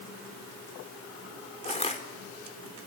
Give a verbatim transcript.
(no speech)